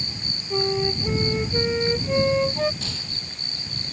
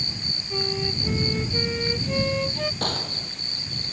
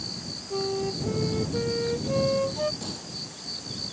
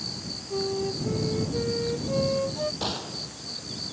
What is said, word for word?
(no speech)